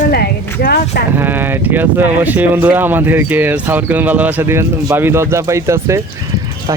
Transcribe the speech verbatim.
হ্যাঁ ঠিক আছে, অবশ্যই বন্ধুরা আমাদেরকে সাপোর্ট করুন, ভালোবাসা দিবেন। ভাবি দরজা পাইতেছে,